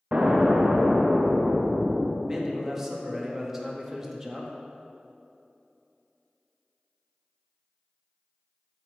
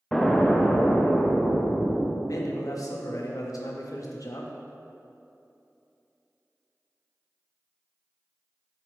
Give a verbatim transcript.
Maybe we'll have supper ready by the time we finish the job.